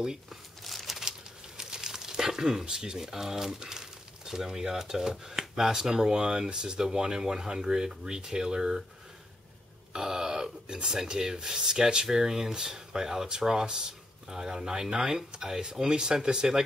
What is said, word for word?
Excuse me. Um, so then we got uh, mask number one. This is the one in one hundred retailer uh, incentive sketch variant by Alex Ross. Uh, I got a nine nine. I only sent this in, like